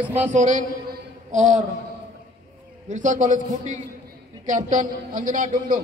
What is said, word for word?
सोरेन और बिरसा कॉलेज खूंटी की कैप्टन अंजना डुंगडुंग।